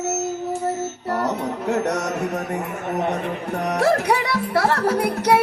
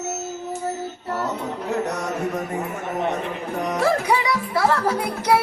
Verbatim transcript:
ದುರ್ಘಟ